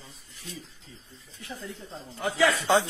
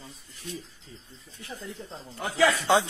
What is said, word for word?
كيف كيف ايش طريقه تعمل؟